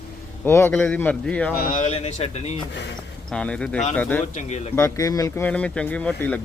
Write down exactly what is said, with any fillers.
ਉਹ ਅਗਲੇ ਦੀ ਮਰਜ਼ੀ ਆ, ਅਗਲੇ ਨੇ ਛੱਡਣੀ ਖਾਣੇ ਤੇ ਦੇਖ ਸਕਦੇ। ਬਾਕੀ ਮਿਲਕ ਮੇਡ ਵਿੱਚ ਚੰਗੀ ਮੋਟੀ ਲੱਗੀ।